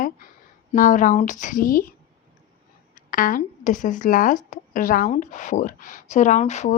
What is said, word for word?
Now round three and this is last round four. So round four